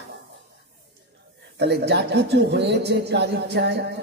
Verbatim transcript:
তাহলে যা কিছু হয়েছে কার ইচ্ছায়?